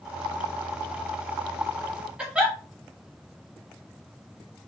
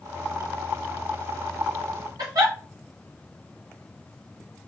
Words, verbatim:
(no speech)